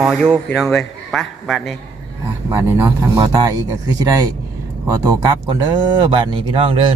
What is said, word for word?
หออยู่พี่น้องเลยปะบาทนี้บาทนี้เนาะทางบ่าวตาอีกก็คือสิได้ขอตัวกลับก่อนเด้อบาทนี้พี่น้องเด้อ